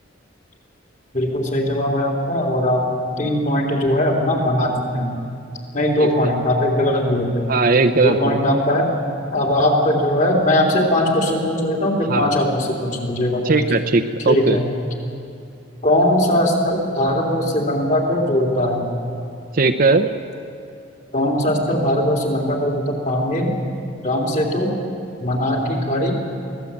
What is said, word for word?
बिल्कुल सही जवाब है आपका, और आप तीन पॉइंट जो है अपना बना चुके हैं। नहीं, दो ठीक है। पॉइंट, आप एक गलत बोले थे। हाँ, एक दो गलत पॉइंट बोला। आपका है। अब आप जो है, मैं आपसे पांच क्वेश्चन पूछ लेता हूँ, फिर पांच हाँ, आप मुझसे पूछ लीजिएगा। ठीक है, ठीक है, ठीक ओके। है। कौन सा स्थल भारत और श्रीलंका को जोड़ता है? ठीक है। कौन सा स्थल भारत और श्रीलंका को जोड़ता है? पामीर, राम सेतु, मन्नार की खाड़ी,